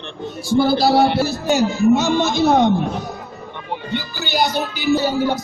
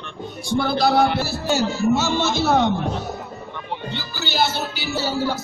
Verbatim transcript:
Sumatara Palestine, Mama Ilham, Yukri Asur Timur yang dilaksanakan